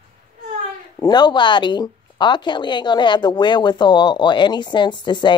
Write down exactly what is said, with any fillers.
Nobody, R. Kelly ain't going to have the wherewithal or any sense to say,